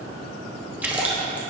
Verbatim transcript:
(no speech)